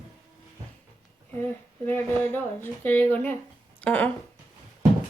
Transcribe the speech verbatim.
เออเวลาเดินด้วยจะเดินก่อนเนี่ยอ๋อ